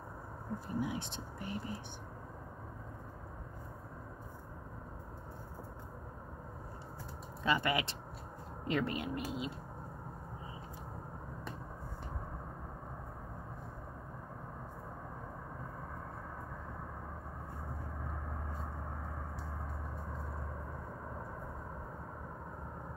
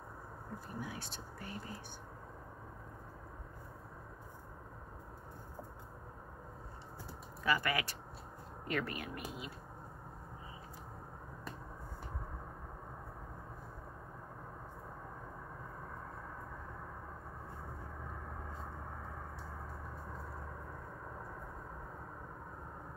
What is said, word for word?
Be nice to the babies. Stop it. You're being mean.